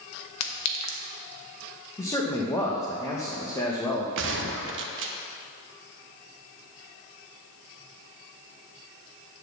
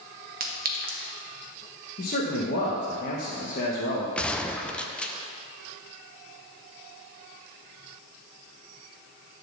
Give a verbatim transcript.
He certainly was the handsomest as well as the smartest.